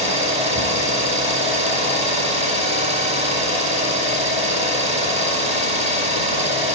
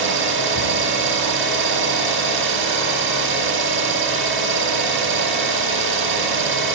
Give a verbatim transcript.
(no speech)